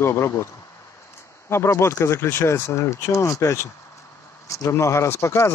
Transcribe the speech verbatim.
обработку. Обработка заключается в чем? Опять же, уже много раз показывал.